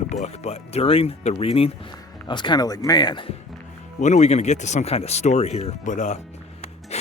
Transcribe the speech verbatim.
the book, but during the reading, I was kind of like, man, when are we going to get to some kind of story here? But uh,